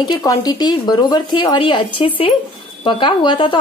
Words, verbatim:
कि क्वांटिटी बरोबर थे और ये अच्छे से पका हुआ था। तो